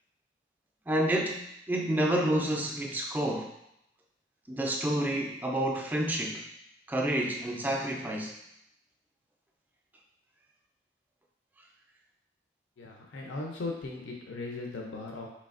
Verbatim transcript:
And yet, it never loses its core, the story about friendship, courage, and sacrifice. Yeah, and I also think it raises the bar of